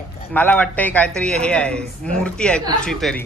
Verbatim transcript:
मला वाटतंय काहीतरी हे आहे, मूर्ती आहे कुठची तरी.